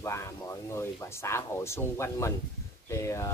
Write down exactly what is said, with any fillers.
và mọi người và xã hội xung quanh mình thì